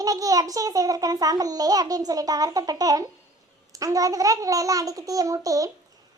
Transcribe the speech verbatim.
இன்னைக்கு அபிஷேகம் செய்வதற்கான சாம்பல் இல்லையே அப்படின்னு சொல்லிட்டு வருத்தப்பட்டு அங்கே வந்து விறகுகளை எல்லாம் அடிக்கி தீயை மூட்டி